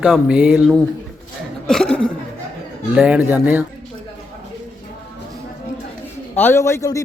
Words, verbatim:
ਕਾ ਮੇਲ ਨੂੰ ਲੈਣ ਜਾਂਦੇ ਆ। ਆ ਜਾਓ ਬਾਈ ਕੁਲਦੀਪ।